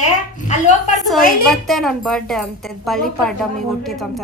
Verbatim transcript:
So ಇವತ್ತೇ ನನ್ನ birthday ಅಂತೆ, ಬಲಿ ಪಾಡ್ಯಮಿ ಹುಟ್ಟಿದಂತೆ.